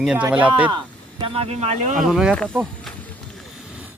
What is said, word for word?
Yan sa malapit. Ano na yata to?